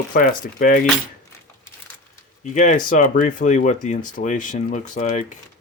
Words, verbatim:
plastic baggie. You guys saw briefly what the installation looks like.